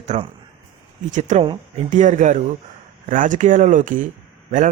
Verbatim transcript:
చిత్రం ఈ చిత్రం ఎన్టీఆర్ గారు రాజకీయాలలోకి